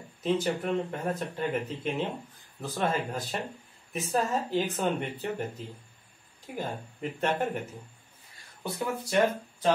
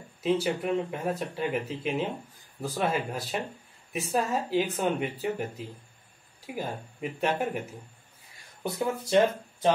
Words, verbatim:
तीन चैप्टर में पहला चैप्टर है गति के नियम, दूसरा है घर्षण, तीसरा है एक समान वृत्तीय गति, ठीक है, वृत्ताकार गति। उसके बाद चर